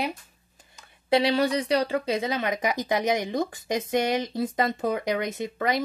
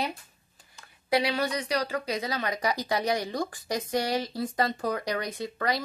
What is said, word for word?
Tenemos este otro que es de la marca Italia Deluxe. Es el Instant Pore Eraser Primer.